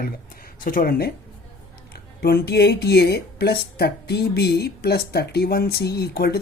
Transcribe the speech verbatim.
so చూడండి, twenty eight A plus thirty B plus thirty one C equal to